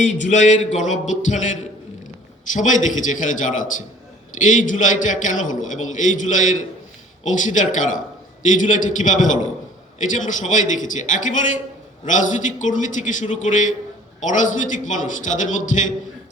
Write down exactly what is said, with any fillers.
এই জুলাইয়ের গণ অভ্যুত্থানের সবাই দেখেছে এখানে যারা আছে, এই জুলাইটা কেন হলো এবং এই জুলাইয়ের অংশীদার কারা, এই জুলাইটা কিভাবে হলো, এটা আমরা সবাই দেখেছি। একেবারে রাজনৈতিক কর্মী থেকে শুরু করে অরাজনৈতিক মানুষ, যাদের মধ্যে